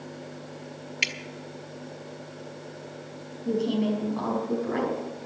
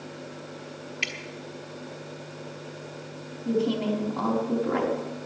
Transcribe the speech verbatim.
You came in all too bright.